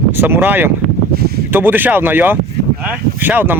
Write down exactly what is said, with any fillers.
самураєм. То буде ще одна, йо? А? Ще одна